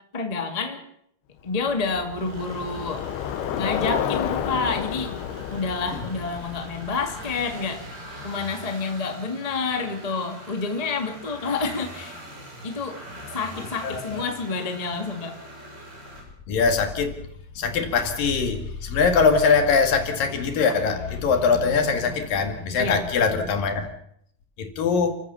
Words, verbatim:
pergangan dia udah buru-buru ngajakin Pak, jadi udahlah udah lama nggak main basket, nggak pemanasannya nggak benar gitu, ujungnya ya betul Kak itu sakit-sakit semua sih badannya langsung Kak. Iya sakit, sakit pasti. Sebenarnya kalau misalnya kayak sakit-sakit gitu ya Kak, itu otot-ototnya sakit-sakit kan, biasanya Iya. kaki lah terutama ya. Itu